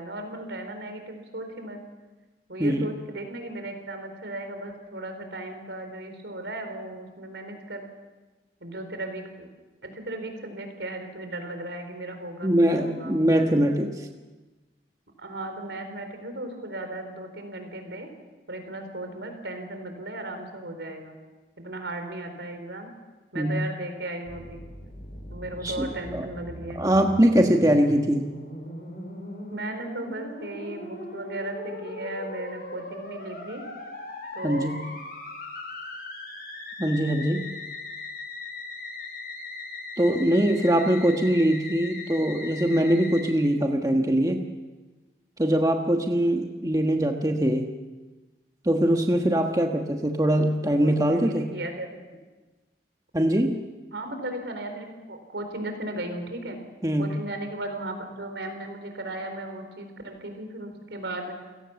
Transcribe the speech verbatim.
Normal रहना, negative सोच ही मत। वो ये सोच हम्म। के देखना कि मेरा एग्जाम अच्छा जाएगा, बस थोड़ा सा टाइम का जो इशू हो रहा है वो उसमें मैनेज कर। जो तेरा वीक, अच्छा तेरा वीक सब्जेक्ट क्या है जो तुझे डर लग रहा है कि मेरा होगा कि मैं नहीं होगा? मैथमेटिक्स। हाँ तो मैथमेटिक्स है तो उसको ज्यादा दो तीन घंटे दे, और इतना सोच मत, टेंशन मत ले, आराम से हो जाएगा। इतना हार्ड नहीं आता है एग्जाम। मैं तो यार दे के आई हूँ अभी, तो मेरे को तो और टेंशन लग रही है। आपने कैसे तैयारी की थी? मैंने तो बस यही बुक्स वगैरह से की है, मैंने कोचिंग भी ली थी तो। हाँ जी, हाँ जी, हाँ जी। तो नहीं, फिर आपने कोचिंग ली थी तो जैसे मैंने भी कोचिंग ली काफ़ी टाइम के लिए। तो जब आप कोचिंग लेने जाते थे तो फिर उसमें फिर आप क्या करते थे, थोड़ा टाइम कोचिंग निकालते थे? किसने किया था? हाँ जी। हाँ मतलब ऐसा नहीं है, कोचिंग जैसे मैं गई हूँ ठीक है। हम्म। कोचिंग जाने के बाद वहां पर जो मैम ने मुझे कराया मैं वो चीज करती थी, फिर उसके बाद